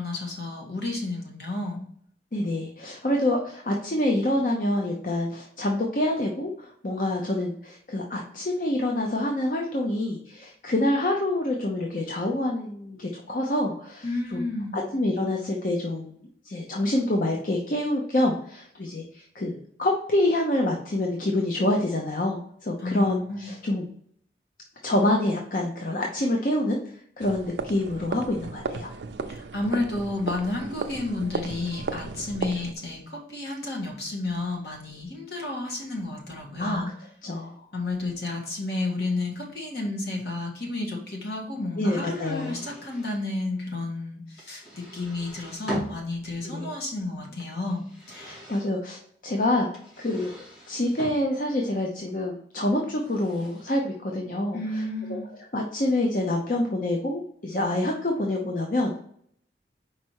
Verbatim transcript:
하셔서 우리시는군요. 네네. 아무래도 아침에 일어나면 일단 잠도 깨야 되고 뭔가 저는 그 아침에 일어나서 하는 활동이 그날 하루를 좀 이렇게 좌우하는 게 좀 커서 좀 음. 아침에 일어났을 때 좀 이제 정신도 맑게 깨울 겸 또 이제 그 커피 향을 맡으면 기분이 좋아지잖아요. 그래서 그런 어. 좀 저만의 약간 그런 아침을 깨우는 그런 느낌으로 하고 있는 것 같아요. 아무래도 많은 한국인분들이 아침에 이제 커피 한 잔이 없으면 많이 힘들어하시는 것 아 같더라고요. 그쵸. 아무래도 이제 아침에 우리는 커피 냄새가 기분이 좋기도 하고 뭔가 네 하루를 맞아요. 시작한다는 그런 느낌이 들어서 많이들 네. 선호하시는 것 같아요. 맞아요. 제가 그 집에 사실 제가 지금 전업주부로 살고 있거든요. 그래서 음. 아침에 이제 남편 보내고 이제 아이 학교 보내고 나면